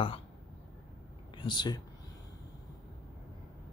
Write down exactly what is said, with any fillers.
You can see.